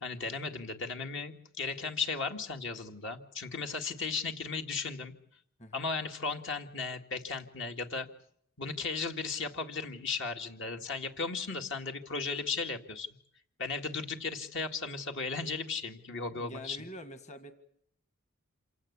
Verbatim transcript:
Hani denemedim de denememi gereken bir şey var mı sence yazılımda? Çünkü mesela site işine girmeyi düşündüm. Hı hı. Ama yani frontend ne, backend ne ya da bunu casual birisi yapabilir mi iş haricinde? Sen yapıyormuşsun da sen de bir projeyle bir şeyle yapıyorsun. Ben evde durduk yere site yapsam mesela bu eğlenceli bir şey mi ki bir hobi olman Yani için? bilmiyorum mesela